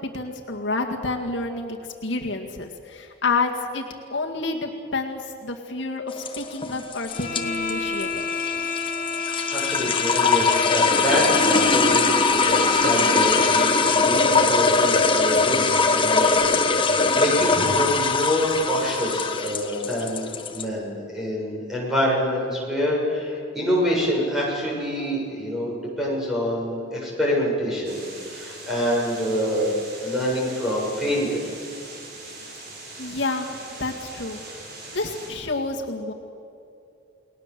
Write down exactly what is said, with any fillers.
competence rather than learning experiences, as it only depends the fear of speaking up or taking initiatives. Absolutely, and yes, uh, that uh, than men in environments where innovation actually you know depends on experimentation and uh, learning from failure. Yeah, that's true. This shows